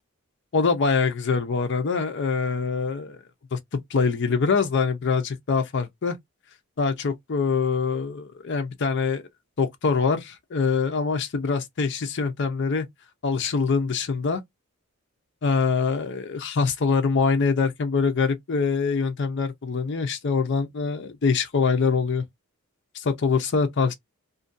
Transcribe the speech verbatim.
O da baya güzel bu arada. Ee, o da tıpla ilgili biraz da hani birazcık daha farklı. Daha çok e, yani bir tane doktor var. Ee, ama işte biraz teşhis yöntemleri alışıldığın dışında. Ee, hastaları muayene ederken böyle garip e, yöntemler kullanıyor. İşte oradan e, değişik olaylar oluyor. Fırsat olursa tavsiye